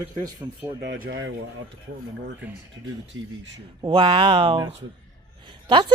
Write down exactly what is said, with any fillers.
Took this from Fort Dodge, Iowa, out to Portland, Oregon to do the T V shoot. Wow. And that's what. That's